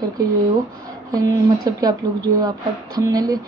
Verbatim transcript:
करके जो है वो मतलब कि आप लोग जो है आपका थंबनेल